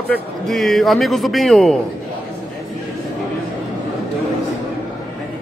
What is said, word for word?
de Amigos do Binho.